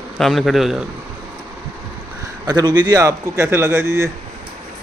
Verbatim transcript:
सामने खड़े हो जाओ। अच्छा रूबी जी, आपको कैसे लगा जी ये